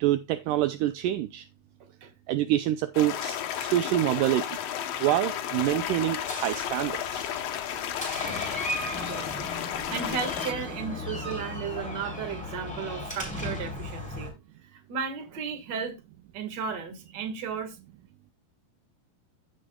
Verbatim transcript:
to technological change. Education supports social mobility while maintaining high standards. And healthcare in Switzerland is another example of structured efficiency. Mandatory health insurance ensures